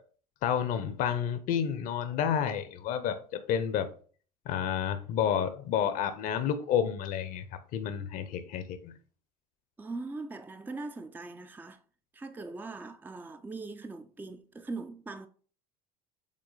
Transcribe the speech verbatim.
เตาขนมปังปิ้งนอนได้หรือว่าแบบจะเป็นแบบอ่าบ่อบ่ออาบน้ำลูกอมอะไรเงี้ยครับที่มันไฮเทคไฮเทคหน่อยอ๋อแบบนั้นก็น่าสนใจนะคะถ้าเกิดว่าเอ่อมีขนมปิงขนมปัง